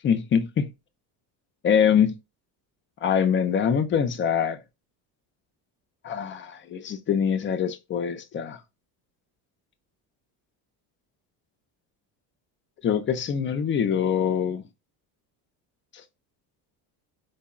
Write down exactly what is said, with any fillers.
Em, ay, men, déjame pensar. Ay, si tenía esa respuesta. Creo que se me olvidó.